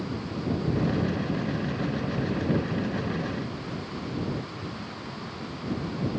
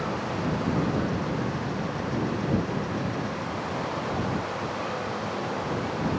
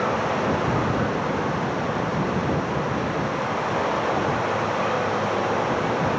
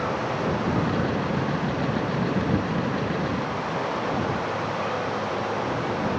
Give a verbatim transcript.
(no speech)